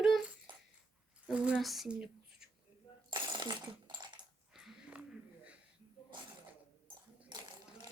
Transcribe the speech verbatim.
Burası sinir bozucu.